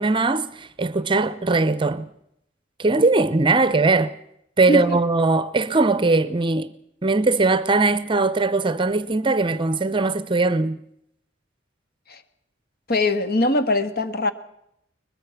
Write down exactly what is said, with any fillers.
más escuchar reggaetón, que no tiene nada que ver, pero es como que mi mente se va tan a esta otra cosa tan distinta que me concentro más estudiando. Pues no me parece tan raro.